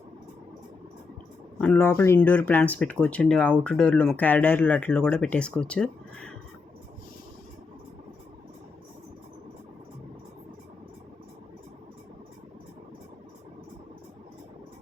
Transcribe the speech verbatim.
మన లోపల indoor plants పెట్టుకోవచ్చు అండి, అవుట్డోర్లో క్యారిడార్లో అట్లా కూడా పెట్టేసుకోవచ్చు.